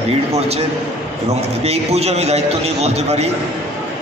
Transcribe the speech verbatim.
lead করছেন এবং এই পুজো আমি দায়িত্ব নিয়ে বলতে পারি